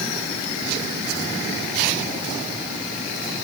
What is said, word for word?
(no speech)